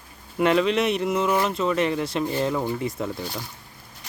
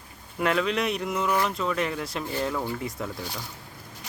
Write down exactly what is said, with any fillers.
നിലവിൽ ഇരുന്നൂറോളം ചുവട് ഏകദേശം ഏലം ഉണ്ട് ഈ സ്ഥലത്ത് കേട്ടോ.